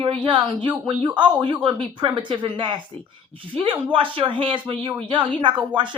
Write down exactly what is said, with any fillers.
You're young, you when you old, you're going to be primitive and nasty. If you didn't wash your hands when you were young, you're not going to wash your